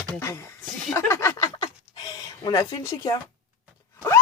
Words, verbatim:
Mais attends, on a fait une shaker.